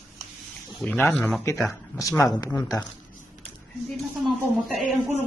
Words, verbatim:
Uwi na naman kita. Mas magang pumunta. Hindi na sa mga pumunta. Eh, ang gulo